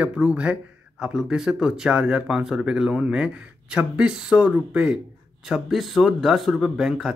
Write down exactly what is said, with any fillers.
Approve है। आप लोग देख सकते हो चार हज़ार पाँच सौ रुपये के लोन में छब्बीस सौ रुपये छब्बीस सौ दस रुपये बैंक खाता